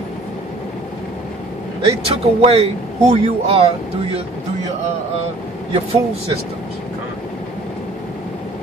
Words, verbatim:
They took away who you are through your through your uh, uh, your food systems.